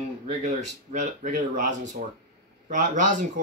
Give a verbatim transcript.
regular regular rosin sort, rosin core.